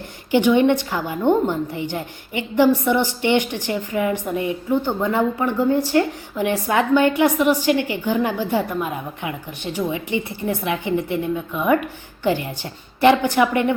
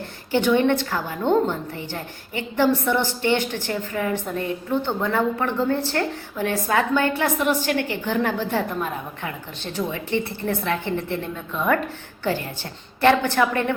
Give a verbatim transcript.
કે જોઈને જ ખાવાનું મન થઈ જાય. એકદમ સરસ ટેસ્ટ છે ફ્રેન્ડ્સ, અને એટલું તો બનાવવું પણ ગમે છે અને સ્વાદમાં એટલા સરસ છે ને કે ઘરના બધા તમારા વખાણ કરશે. જુઓ એટલી થિકનેસ રાખીને તેને મેં કટ કર્યા છે. ત્યાર પછી આપણે એને